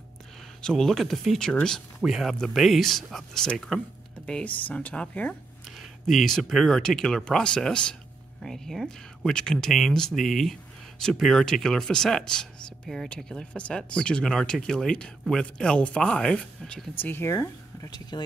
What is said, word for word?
So we'll look at the features. We have the base of the sacrum. The base on top here. The superior articular process. Right here. Which contains the superior articular facets. Superior articular facets. Which is going to articulate with L five. Which you can see here. It articulates